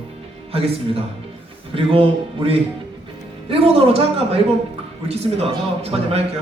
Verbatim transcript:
하겠습니다. 그리고 우리 일본어로 잠깐만 일본 우리 키스미도 와서 한마디만 할게요.